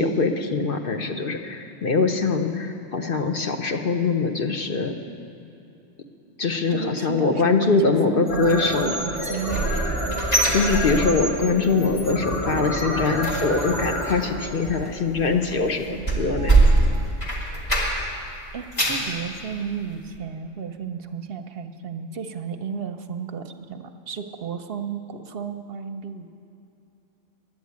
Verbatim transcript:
也会听嘛，但是就是没有像好像小时候那么就是就是好像我关注的某个歌手，就是比如说我关注某个歌手发了新专辑，我就赶快去听一下他新专辑有什么歌那样。哎，那比如说你以前或者说你从现在开始算，你最喜欢的音乐风格是什么？是国风、古风、R and B？